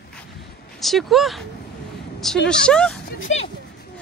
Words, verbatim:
Tu es quoi? Tu es le chat?